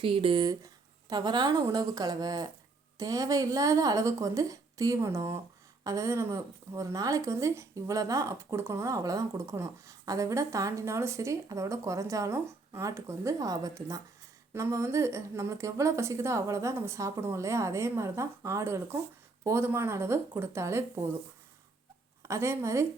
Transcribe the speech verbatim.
Feed, தவறான உணவு கலவை, தேவையில்லாத அளவுக்கு வந்து தீவனம், அதாவது நம்ம ஒரு நாளைக்கு வந்து இவ்வளோ தான் அப் கொடுக்கணும்னா அவ்வளோதான் கொடுக்கணும். அதை விட தாண்டினாலும் சரி, அதை விட குறைஞ்சாலும் ஆட்டுக்கு வந்து ஆபத்து தான். நம்ம வந்து நம்மளுக்கு எவ்வளோ பசிக்குதோ அவ்வளோதான் நம்ம சாப்பிடுவோம் இல்லையா, அதே மாதிரி தான் ஆடுகளுக்கும் போதுமான அளவு கொடுத்தாலே போதும். அதே மாதிரி